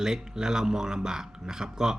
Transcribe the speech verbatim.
เล็กและเรามองลำบากนะครับก็